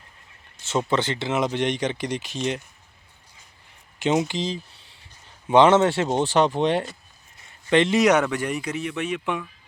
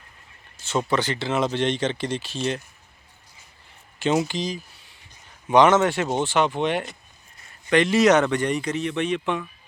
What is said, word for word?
Super seeder ਨਾਲ ਬਿਜਾਈ ਕਰਕੇ ਦੇਖੀ ਹੈ, ਕਿਉਂਕਿ ਵਾਹਣ ਵੈਸੇ ਬਹੁਤ ਸਾਫ਼ ਹੋਇਆ। ਪਹਿਲੀ ਵਾਰ ਬਿਜਾਈ ਕਰੀ ਹੈ ਬਾਈ ਆਪਾਂ